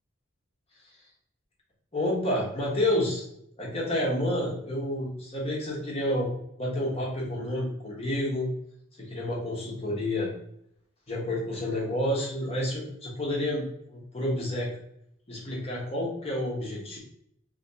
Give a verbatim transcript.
Opa, Matheus, aqui é a Tayaman. Eu sabia que você queria bater um papo econômico comigo, você queria uma consultoria de acordo com o seu negócio. Aí você você poderia, por obséquio, me explicar qual que é o objetivo?